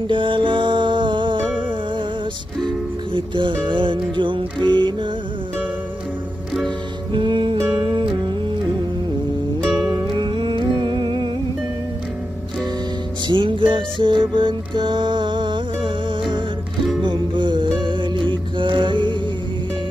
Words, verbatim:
Dalas ke Tanjung Pinang, hmm, singgah sebentar membeli kain.